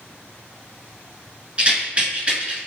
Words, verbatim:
(no speech)